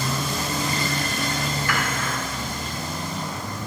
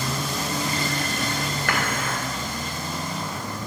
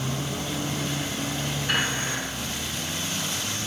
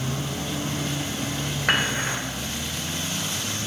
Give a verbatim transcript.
(no speech)